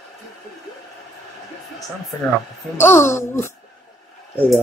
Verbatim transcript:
I'm trying to figure out. Oh! There you go.